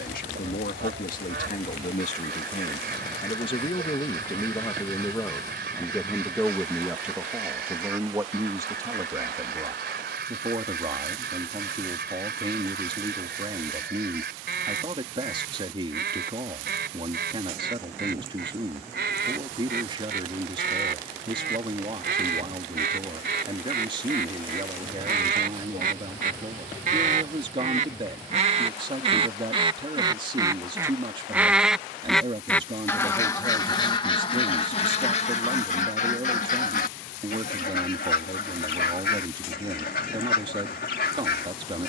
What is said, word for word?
the more hopelessly tangled the mystery became, and it was a real relief to meet Arthur in the road and get him to go with me up to the hall to learn what news the telegraph had brought. Before the ride, when Punctual Paul came with his legal friend at noon, I thought it best, said he, to call. One cannot settle things too soon. Poor Peter shuddered in despair. His flowing locks he wildly tore, and very soon his yellow hair was lying all about the floor. Will was gone to bed. The excitement of that terrible scene was too much for her, and Eric has gone to the hotel to pack his things to start for London by the early train. The work had been unfolded, and they were all ready to begin. Their mother said, "Oh, that's done it."